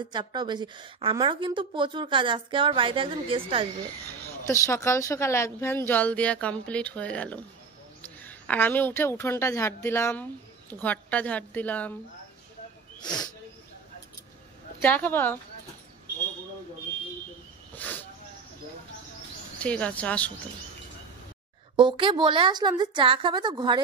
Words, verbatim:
চাপটাও বেশি। আমারও কিন্তু প্রচুর কাজ, আজকে আবার বাড়িতে একজন গেস্ট আসবে। তো সকাল সকাল এক ভ্যান জল দেওয়া কমপ্লিট হয়ে গেল, আর আমি উঠে উঠোনটা ঝাড় দিলাম, ঘরটা ঝাড় দিলাম। চা খাবা? ঠিক আছে, আসো। তো ওকে বলে আসলাম যে চা খাবে তো ঘরে